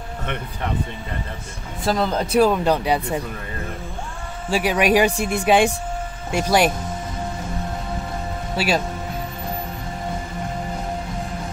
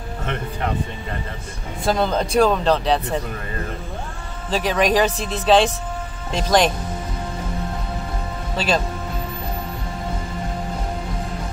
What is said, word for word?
This house ain't got nothing. Some of two of them don't, Dad said. This one right here. Look. Look at right here. See these guys? They play. Look at them.